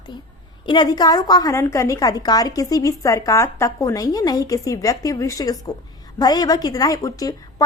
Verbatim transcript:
इन अधिकारों का हनन करने का अधिकार किसी भी सरकार तक को नहीं है, नहीं किसी व्यक्ति विशेष को, भले वह कितना ही उच्च